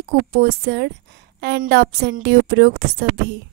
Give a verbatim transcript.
कुपोषण and option D उपरोक्त सभी।